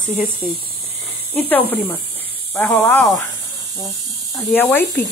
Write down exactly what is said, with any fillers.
esse respeito. Então, prima, vai rolar, ó. Ali é o aipim.